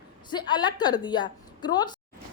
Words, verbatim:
से अलग कर दिया। क्रोध